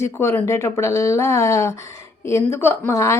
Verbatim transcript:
కూర వండేటప్పుడల్లా ఎందుకో మా